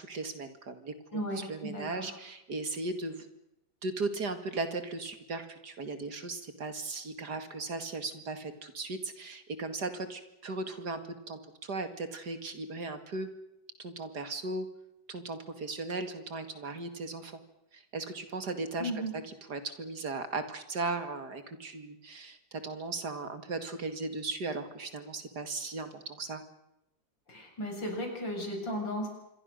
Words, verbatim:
toutes les semaines, comme les courses, Ouais, le ménage, d'accord. et essayer de v de t'ôter un peu de la tête le superflu, tu vois? Il y a des choses, c'est pas si grave que ça si elles sont pas faites tout de suite, et comme ça, toi, tu peux retrouver un peu de temps pour toi et peut-être rééquilibrer un peu ton temps perso, ton temps professionnel, ton temps avec ton mari et tes enfants. Est-ce que tu penses à des tâches comme ça Mmh. qui pourraient être remises à à plus tard, heu, et que tu as tendance à un peu à te focaliser dessus alors que finalement c'est pas si important que ça? Mais c'est vrai que j'ai tendance